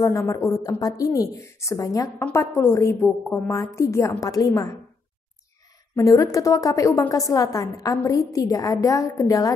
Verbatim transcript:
nomor urut empat ini sebanyak empat puluh ribu koma tiga empat lima. Menurut Ketua K P U Bangka Selatan, Amri, tidak ada kendala